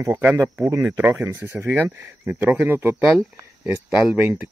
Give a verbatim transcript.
enfocando a puro nitrógeno. Si se fijan, nitrógeno total está al veinte